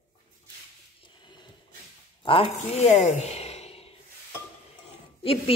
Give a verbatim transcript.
Aqui é ipi.